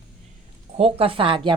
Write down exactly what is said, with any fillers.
โคกกระสากอย่า